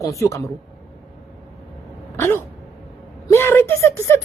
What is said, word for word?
conçue au Cameroun. Alors, mais arrêtez cette, cette